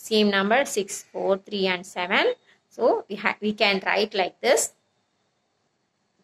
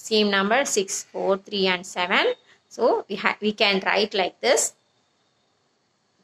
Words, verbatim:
same number six, four, three and seven. So we, we can write like this.